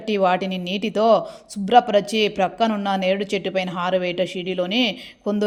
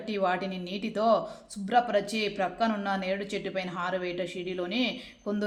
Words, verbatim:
వాటిని నీటితో శుభ్రపరచి ప్రక్కనున్న నేరేడు చెట్టు పైన హారవేట షిరిడీలోని కొందరు